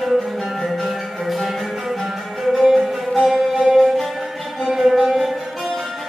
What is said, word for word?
(no speech)